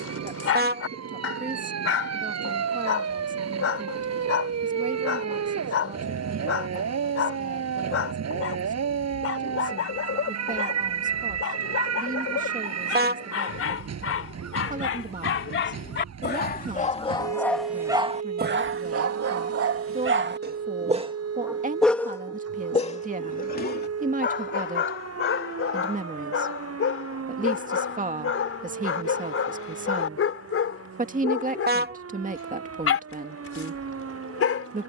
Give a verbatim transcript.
That's top Chris, Doctor Clara Johnson, his wavering glances with bare arms crossed, leaned his shoulders against the bed, coloured in the mountains. The left night bringing up red, or white, four, or any colour that appears endearment. He might have added, and memories, at least as far as he himself was concerned. But he neglected to make that point then.